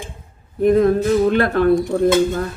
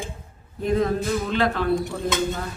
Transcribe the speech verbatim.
இது வந்து உருளைக்கிழங்கு பொரியல்வா.